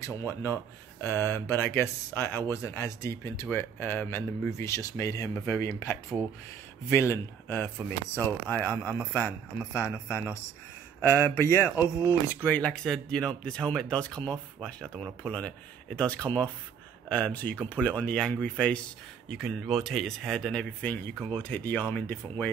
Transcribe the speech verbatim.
and whatnot, um, but I guess I, I wasn't as deep into it, um, and the movies just made him a very impactful villain uh, for me. So I, I'm, I'm a fan. I'm a fan of Thanos. Uh, but yeah, overall it's great. Like I said, you know, this helmet does come off. Well, actually, I don't want to pull on it. It does come off, um, so you can pull it on the angry face. You can rotate his head and everything. You can rotate the arm in different ways.